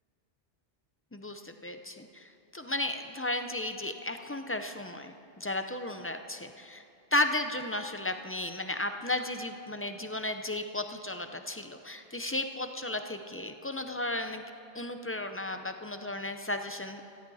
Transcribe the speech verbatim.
বুঝতে পেরেছি। তো মানে ধরেন যে এই যে এখনকার সময় যারা তরুণরা আছে, তাদের জন্য আসলে আপনি মানে আপনার যে জীব মানে জীবনের যেই পথ চলাটা ছিল, তো সেই পথ চলা থেকে কোন ধরনের অনুপ্রেরণা বা কোন ধরনের সাজেশন